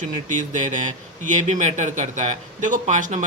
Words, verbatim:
Opportunities दे रहे हैं, ये भी मैटर करता है। देखो पाँच नंबर